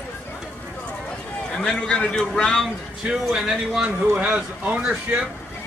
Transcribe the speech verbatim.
And then we're going to do round two, and anyone who has ownership